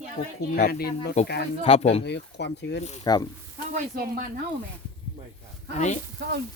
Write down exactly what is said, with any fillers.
ควบคุมหน้าดินลดการครับผมความชื้นครับเขาไว้สมบันเฮ้าแม่อันนี้เขา